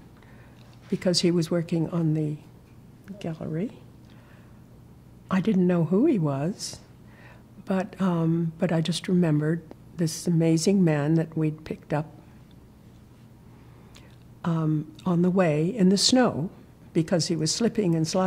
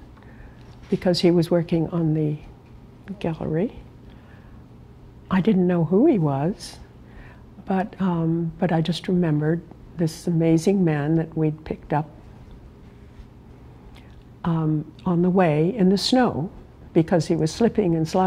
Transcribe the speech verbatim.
because he was working on the gallery. I didn't know who he was, but, um, but I just remembered this amazing man that we'd picked up um, on the way in the snow, because he was slipping and sliding.